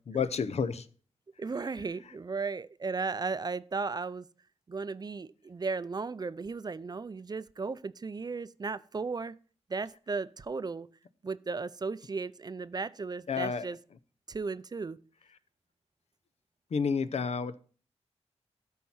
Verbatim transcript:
Bachelor. Right, right. And I, I, I thought I was gonna be there longer, but he was like, "No, you just go for two years, not four. That's the total with the associates and the bachelors. That's Uh, just two and two." Meaning it uh,